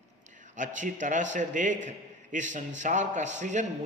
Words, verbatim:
अच्छी तरह से देख, इस संसार का सृजन